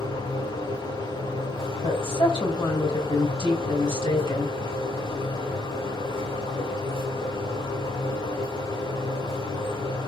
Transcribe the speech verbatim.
But such a one would have been deeply mistaken.